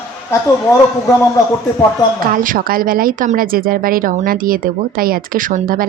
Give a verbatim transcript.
এত বড় প্রোগ্রাম আমরা করতে পারতাম না। কাল সকালবেলায় তো আমরা যে যার বাড়ি রওনা দিয়ে দেবো, তাই আজকে সন্ধ্যাবেলা